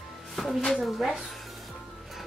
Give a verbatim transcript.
So we do the rest